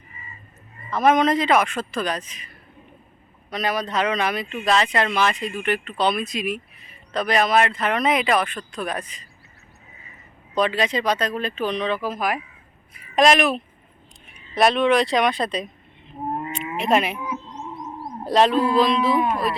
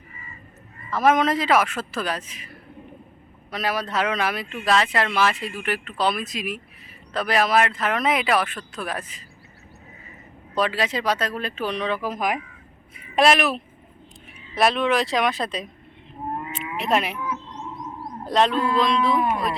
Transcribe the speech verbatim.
আমার মনে হচ্ছে এটা অশ্বত্থ গাছ, মানে আমার ধারণা, আমি একটু গাছ আর মাছ এই দুটো একটু কমই চিনি, তবে আমার ধারণা এটা অশ্বত্থ গাছ। বট গাছের পাতাগুলো একটু অন্যরকম হয়। লালু লালু রয়েছে আমার সাথে এখানে, লালু বন্ধু ওই